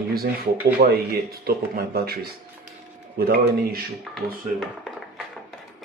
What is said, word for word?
Using for over a year to top up my batteries without any issue whatsoever.